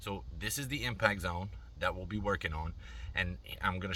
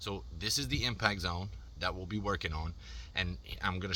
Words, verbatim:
So this is the impact zone that we'll be working on, and I'm going to